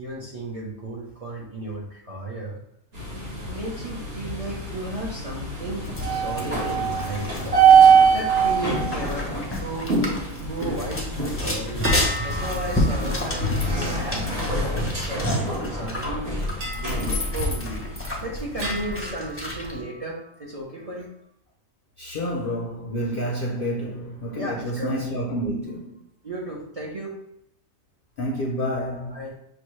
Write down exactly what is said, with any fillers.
Even seeing a gold coin in your drawer makes you feel like you have something solid in hand. That feeling never go, go wide to storage. Otherwise, something Let's we continue this conversation later. It's okay for you? Sure, bro. We'll catch up later. Okay, Yeah, it was sure. nice talking with you. You too. Thank you. Thank you. Bye. Bye.